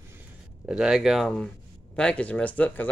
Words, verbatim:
The daggum package messed up because